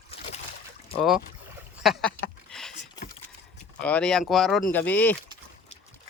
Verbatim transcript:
Oh. Oh, yang kuaron gabi.